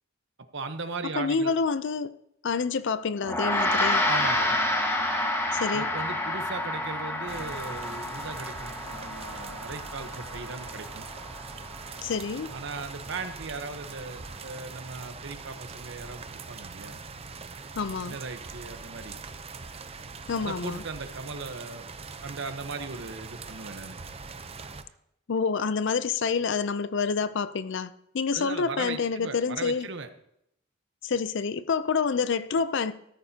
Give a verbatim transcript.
அப்போ அந்த மாரி அப்ப ஆடைகள் நீங்களும் வந்து அணிஞ்சு பார்ப்பீங்களா? அதே மாதிரி. ஆமா. சரி. எனக்கு வந்து புதுசா கிடைக்கிறது வந்து இதுதான் கிடைக்கும். அ அரைக்கால் சட்டை தான் கிடைக்கும். சரி. ஆனா, அந்த பேண்ட் யாராவது இந்த அ நம்ம பெரியப்பா பசங்க யாராவது குடுப்பாங்க இல்லையா? ஆமா. சின்னதாயிடுச்சு அந்த மாரி. அத ஆமாமா. போட்டுட்டு அந்த கமல அந்த அந்த மாரி ஒரு இது பண்ணுவேன் நானு. ஓ! அந்த மாதிரி ஸ்டைல் அது நம்மளுக்கு வருதா பார்ப்பீங்களா? நீங்க அதுதான் சொல்ற வர பேண்ட் எனக்கு வச்சுருவேன் வர தெரிஞ்சு வச்சுருவேன். சரி, சரி. இப்போ கூட வந்து ரெட்ரோ பேண்ட்